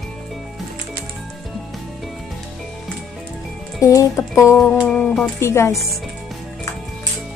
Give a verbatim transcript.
Ini tepung roti guys.